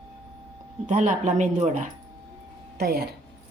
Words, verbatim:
झाला आपला मेंदूवडा तयार.